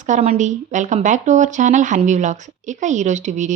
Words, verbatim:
నమస్కారం అండి, welcome back to our channel Hanvi vlogs. ఇక ఈరోజు వీడియో